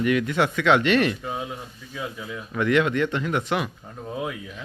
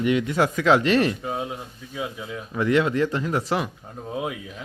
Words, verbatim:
ਜੀ ਵੀਰ ਜੀ ਸਤਿ ਸ਼੍ਰੀ ਅਕਾਲ ਜੀ। ਸਤਿ ਸ਼੍ਰੀ ਅਕਾਲ, ਕੀ ਹਾਲ ਚਾਲ ਆ? ਵਧੀਆ ਵਧੀਆ, ਤੁਸੀਂ ਦੱਸੋ? ਠੰਡ ਬਹੁਤ ਹੋਈ ਹੈ।